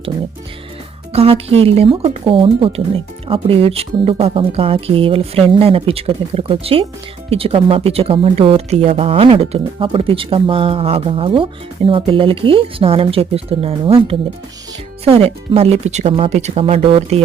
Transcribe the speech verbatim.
పోతుంది. కాకి ఇల్లేమో కొట్టుకొని పోతుంది. అప్పుడు ఏడ్చుకుంటూ పాపం కాకి వాళ్ళ ఫ్రెండ్ అయిన పిచ్చుక దగ్గరకు వచ్చి పిచ్చుకమ్మ పిచ్చుకమ్మ డోర్ తీయవా అని అడుగుతుంది. అప్పుడు పిచ్చుకమ్మ ఆగాగు నేను మా పిల్లలకి స్నానం చేపిస్తున్నాను అంటుంది. సరే మళ్ళీ పిచ్చుకమ్మ పిచ్చుకమ్మ డోర్ తీయ